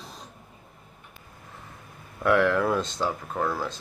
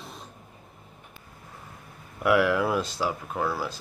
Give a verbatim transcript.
Alright, I'm gonna stop recording myself.